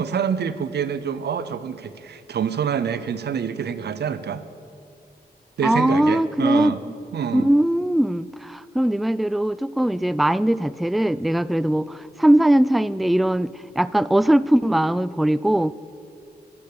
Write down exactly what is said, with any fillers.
사람들이 보기에는 좀 어 저분 겸손하네, 괜찮네 이렇게 생각하지 않을까? 내 생각에. 아, 그래? 어, 음. 음. 그럼 네 말대로 조금 이제 마인드 자체를 내가 그래도 뭐 삼, 사 년 차인데 이런 약간 어설픈 마음을 버리고